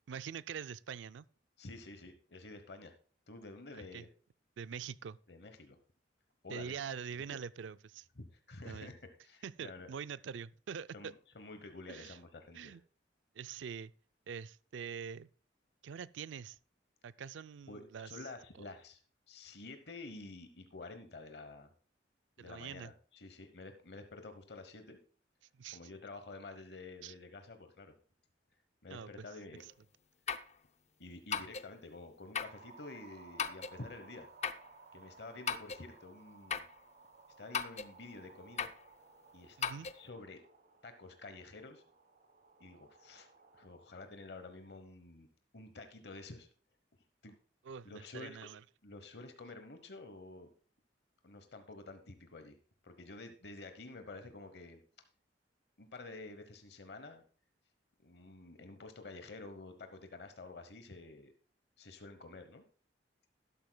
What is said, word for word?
Imagino que eres de España, ¿no? Sí, sí, sí, yo soy de España. ¿Tú de dónde? De, okay. de México. De México. Te Hola, diría, adivínale, pero pues... No, no, muy notorio. Son, son muy peculiares ambos acentos. Sí, este... ¿Qué hora tienes? Acá son pues las... Son las, las siete y cuarenta de la, de de la mañana. mañana. Sí, sí, me, me he despertado justo a las siete. Como yo trabajo además desde, desde casa, pues claro. Me he no, despertado pues, y, y, y directamente, con, con un cafecito y, y a empezar el día. Que me estaba viendo, por cierto, un, estaba viendo un vídeo de comida y está uh-huh. sobre tacos callejeros y digo, ojalá tener ahora mismo un, un taquito de esos. ¿Tú uh, los, sueles, ¿Los sueles comer mucho o no es tampoco tan típico allí? Porque yo de, desde aquí me parece como que un par de veces en semana un, en un puesto callejero o tacos de canasta o algo así se, se suelen comer, ¿no?